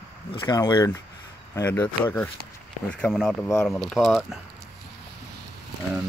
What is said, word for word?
It was kind of weird. I had that sucker was coming out the bottom of the pot, and